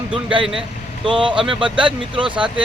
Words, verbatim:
ધૂન ગાઈને. તો અમે બધા જ મિત્રો સાથે